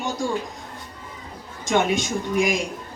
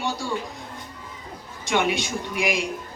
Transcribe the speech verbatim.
মতো চলে শুধু